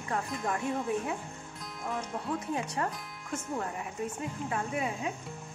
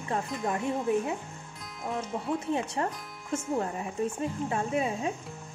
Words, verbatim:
काफ़ी गाढ़ी हो गई है और बहुत ही अच्छा खुशबू आ रहा है। तो इसमें हम डाल दे रहे हैं